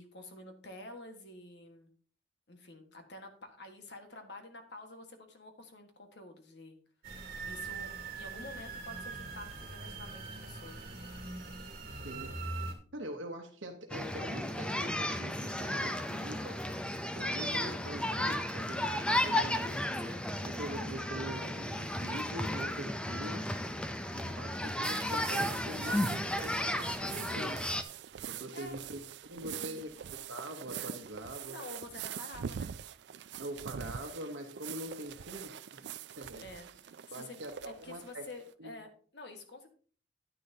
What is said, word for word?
e consumindo telas e, enfim, até na, pa- aí sai do trabalho e na pausa você continua consumindo conteúdos. E isso, em algum momento, pode ser que de fato fique grande na mente das pessoas. Entendi. Cara, eu, eu acho que até. Você disse que você escutava, atualizava. Não, ou você já parava, né? Eu parava, mas como não tem fim, É. Se eu acho você, que é é só porque uma se você. técnica. É, não, isso com certeza.